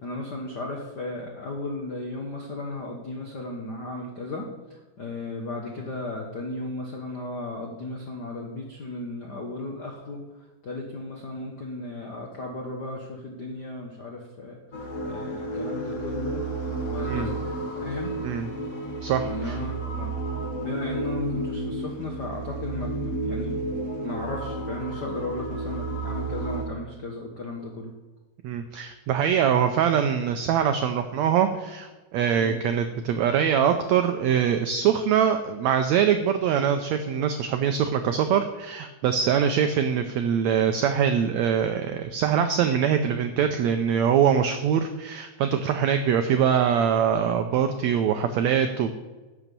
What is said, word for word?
انا مثلا مش عارف، آه، اول يوم مثلا هقضيه مثلا هعمل كذا، آه، بعد كده تاني يوم مثلا هقضيه مثلا على البيتش من اوله لاخره. تالت يوم مثلا ممكن آه، اطلع بره بقى اشوف الدنيا، مش عارف، آه، آه، الكلام ده كله، وهكذا. مم. فاهم؟ مم. صح. يعني انا بما ان انا مكنتش في السخنة، فاعتقد انك يعني ما اعرفش، فاهم؟ مش هقدر اقول لك مثلا انك اعمل كذا وما تعملش كذا والكلام ده كله. مم. ده حقيقة، هو فعلا الساحل عشان رحناها آه، كانت بتبقى رايقة أكتر. آه، السخنة مع ذلك برضو، يعني أنا شايف إن الناس مش حابين السخنة كسفر، بس أنا شايف إن في الساحل آه، الساحل أحسن من ناحية الإيفنتات، لأن هو مشهور. فأنت بتروح هناك بيبقى فيه بقى بارتي وحفلات